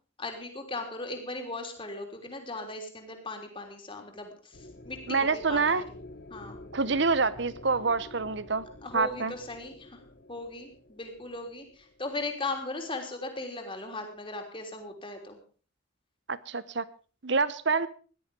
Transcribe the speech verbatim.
अरबी को क्या करो, एक बार वॉश कर लो, क्योंकि ना ज्यादा इसके अंदर पानी पानी सा, मतलब मिट्टी मैंने होगी सुना है पानी। हाँ, खुजली हो जाती है इसको वॉश करूंगी तो, हाथ होगी में। तो सही, हाँ, होगी, बिल्कुल होगी। तो फिर एक काम करो, सरसों का तेल लगा लो हाथ में, अगर आपके ऐसा होता है तो। अच्छा अच्छा। ग्लव्स पहन।